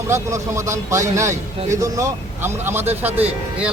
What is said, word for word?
আমরা কোনো সমাধান পাই নাই। এই জন্য আমাদের সাথে